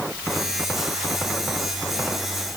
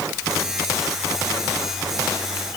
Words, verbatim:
(no speech)